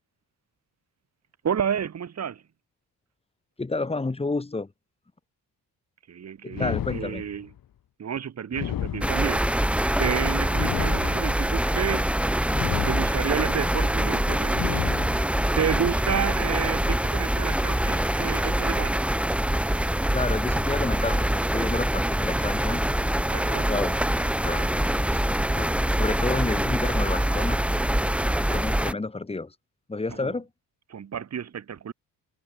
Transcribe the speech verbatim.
Hola, Ed, ¿cómo estás? ¿Qué tal, Juan? Mucho gusto. Qué bien, ¿Qué qué tal? bien. Cuéntame. Eh, no, súper bien, súper bien también. Eh, necesito tu participación. Me gustaría hablar de deporte. ¿Te gusta eh, bicicleta? ¿Cómo te gusta andar? Claro, yo sí te iba a comentar porque soy de los que practica actualmente. Lo hago bastante seguido. Sobre todo en mis visitas con el Barcelona, que tenemos tremendos partidos. ¿Los llegaste a ver? Fue un partido espectacular.